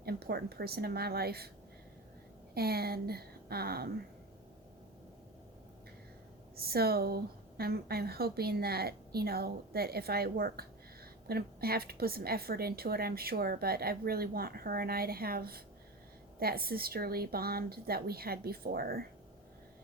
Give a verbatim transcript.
important person in my life. And um, so I'm I'm hoping that, you know, that if I work, I'm going to have to put some effort into it, I'm sure, but I really want her and I to have that sisterly bond that we had before.